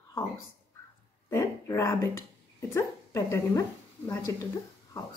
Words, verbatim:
house. Then rabbit. It's a pet animal. Match it to the house.